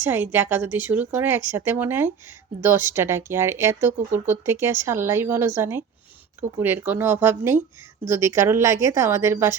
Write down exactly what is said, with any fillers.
আচ্ছা, এই ডাকা যদি শুরু করে একসাথে মনে হয় দশটা ডাকি। আর এত কুকুর কোত্থেকে আসে আল্লাহই ভালো জানে। কুকুরের কোনো অভাব নেই। যদি কারোর লাগে তা আমাদের বাসা